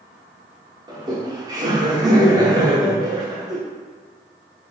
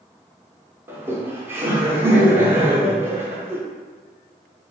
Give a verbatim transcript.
(no speech)